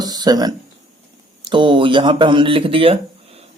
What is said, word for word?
Seven. तो यहाँ पे हमने लिख दिया